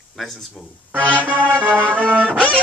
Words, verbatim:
Nice and smooth.